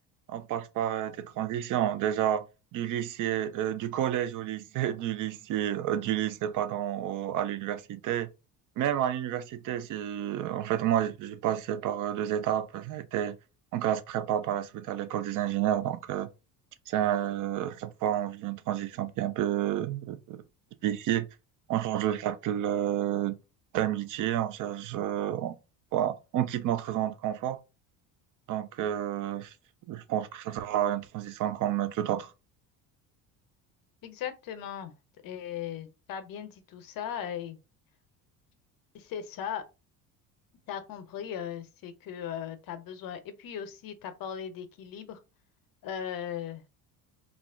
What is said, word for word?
On passe par euh, des transitions, déjà du lycée, euh, du collège au lycée, du lycée, euh, du lycée, pardon, au- à l'université. Même à l'université, c'est, en fait, moi, j'ai passé par euh, deux étapes. Ça a été en classe prépa par la suite à l'école des ingénieurs. Donc, euh, c'est un- chaque fois, on vit une transition qui est un peu euh, difficile. On change de cercle euh, d'amitié, on cherche, euh, on, voilà, on quitte notre zone de confort. Donc, euh, je pense que ça sera une transition comme tout autre. Exactement. Et tu as bien dit tout ça. Et c'est ça, tu as compris, euh, c'est que tu as besoin. Et puis aussi, tu as parlé d'équilibre. Euh,